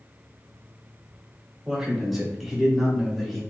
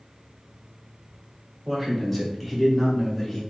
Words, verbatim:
Washington said he did not know that he